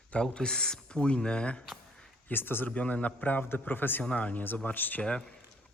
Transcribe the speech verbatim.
To auto jest spójne, jest to zrobione naprawdę profesjonalnie, zobaczcie.